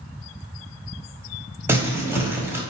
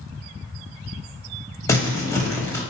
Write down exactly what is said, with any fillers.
(no speech)